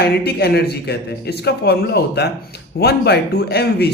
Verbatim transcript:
Kinetic energy कहते हैं। इसका फॉर्मूला होता है one by two M we